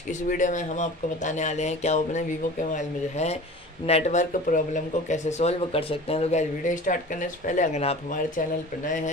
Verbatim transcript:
इस वीडियो में हम आपको बताने वाले हैं क्या अपने वीवो के मोबाइल में जो है नेटवर्क प्रॉब्लम को कैसे सॉल्व कर सकते हैं। तो गाइस वीडियो स्टार्ट करने से पहले अगर आप हमारे चैनल पर नए हैं